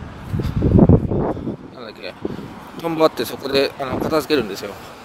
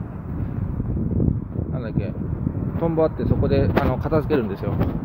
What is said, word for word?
なんだっけ、トンボあってそこであの片付けるんですよ。